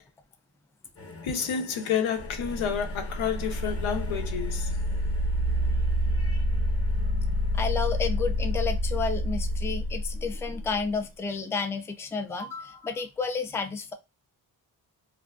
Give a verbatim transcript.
Piecing together clues ar- across different languages. I love a good intellectual mystery. It's a different kind of thrill than a fictional one, but equally satisfying.